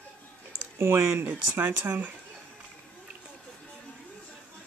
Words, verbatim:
when it's nighttime.